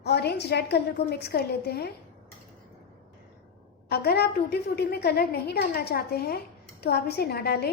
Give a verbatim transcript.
Orange red colour को mix कर लेते हैं। अगर आप टूटी फ्रूटी में कलर नहीं डालना चाहते हैं तो आप इसे ना डालें।